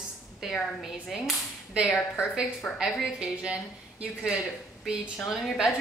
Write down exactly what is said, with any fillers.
They are amazing. They are perfect for every occasion. You could be chilling in your bedroom